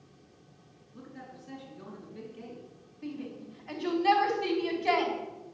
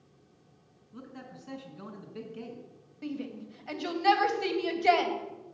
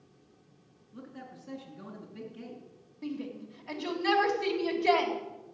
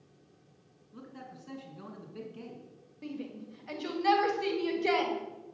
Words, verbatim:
Look at that procession going to the big gate. Leaving, and you'll never see me again!